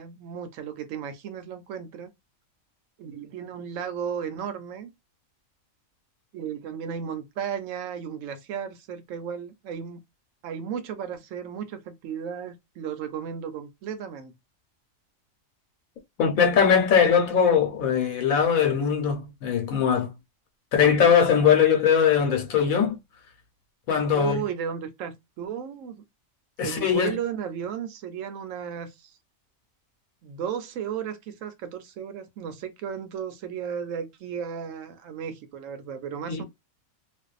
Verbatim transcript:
mucha, lo que te imagines lo encuentras. Y tiene un lago enorme, eh, también hay montaña, hay un glaciar cerca igual, hay, un- hay mucho para hacer, muchas actividades, lo recomiendo completamente. Completamente del otro eh, lado del mundo, eh, como a treinta horas en vuelo, yo creo, de donde estoy yo. Cuando, Uy, ¿de dónde estás tú? En sí, yo- vuelo en avión serían unas doce horas, quizás catorce horas, no sé cuánto sería de aquí a, a México, la verdad, pero más o y,